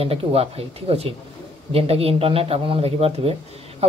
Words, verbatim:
जेनटा कि वाईफाई ठीक अच्छे जेनटा कि इंटरनेट आप देखिपारे